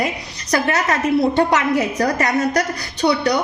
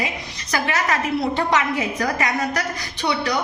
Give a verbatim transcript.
सगळ्यात आधी मोठं पान घ्यायचं, त्यानंतर छोटं